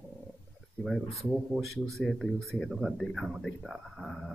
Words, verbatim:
いわゆる双方修正という制度がで、あのできた